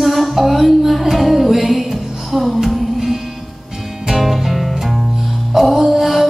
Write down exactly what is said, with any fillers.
Not on my way home. All I